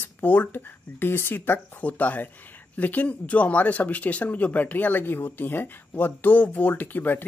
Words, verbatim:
Volt DC तक होता है। लेकिन जो हमारे सब स्टेशन में जो बैटरियां लगी होती हैं वह दो वोल्ट की बैटरी